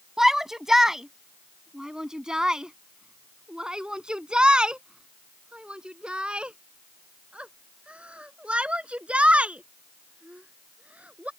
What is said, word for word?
Why won't you die? Why won't you die? Why won't you die? Why won't you die? Why won't you die? Why